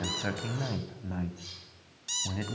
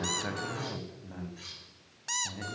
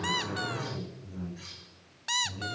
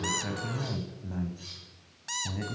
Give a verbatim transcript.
thirty-nine nights, and it